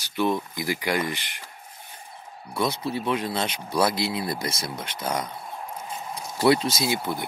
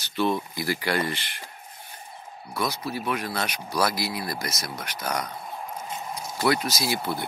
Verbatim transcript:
детството и да кажеш: Господи Боже наш, благи ни небесен баща, който си ни подари